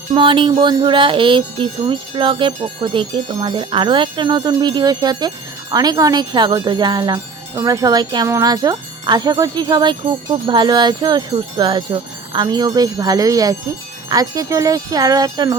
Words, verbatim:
Morning बंधुरा ST Sumit bagger पक्ष थेके तोमादेर आरो एकटा नतून भिडियोर साथे अनेक अनेक स्वागत जानालाम। तोमरा सबाई केमन आछो? आशा करछि सबाई खूब खूब भालो आछो और सुस्थ आछो। आमिओ बेश भालोई आछि। आजके चले एसेछि आरो एकटा